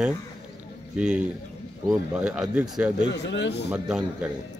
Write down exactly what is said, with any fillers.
कि वो अधिक से अधिक मतदान करें।